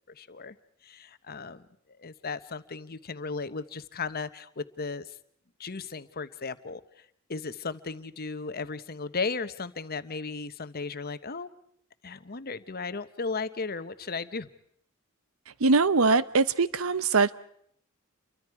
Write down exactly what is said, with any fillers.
For sure. Um, is that something you can relate with just kinda with this juicing, for example? Is it something you do every single day or something that maybe some days you're like, "Oh, I wonder, do I don't feel like it or what should I do?" You know what? It's become such